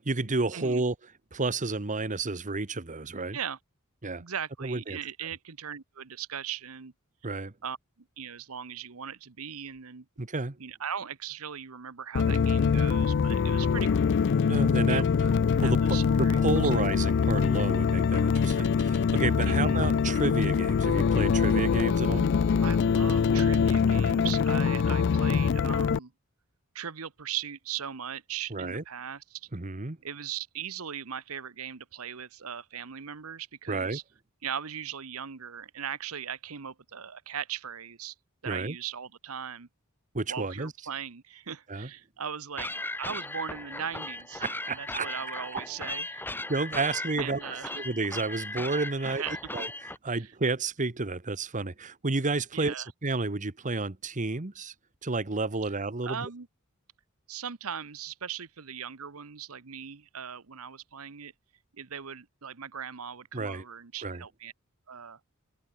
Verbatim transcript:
You could do a Mhm. whole pluses and minuses for each of those, right? Yeah, Yeah, that would exactly. be It interesting. it can turn into a discussion, Right. um, you know, as long as you want it to be, and then, Okay. you know, I don't necessarily remember how that game goes, but it was pretty cool. Yeah, and that well, Have the po those the very polarizing part alone would make that interesting. Okay, but how Mhm. about trivia games? Have you played trivia games at all? I love trivia games. I I played, um, Trivial Pursuit so much in the Right. past. Mhm. It was easily my favorite game to play with, uh, family members Right. because, you know, I was usually younger, and actually I came up with a a catchphrase that I Right. used all the time Which while we were was? playing. Yeah. I was like, "I was born in the nineties." That's what I would always say. Don't ask me about And, the uh seventies. I was born in the nineties. I I can't speak to that. That's funny. When you guys played as Yeah. a family, would you play on teams to, like, level it out a little bit? Um, sometimes, especially for the younger ones like me, uh, when I was playing it, eh, they would like, my grandma would come Right, over and she'd right. help me, uh